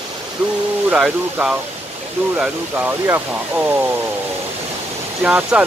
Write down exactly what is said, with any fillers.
愈来愈高，愈来愈高。你啊看哦，真赞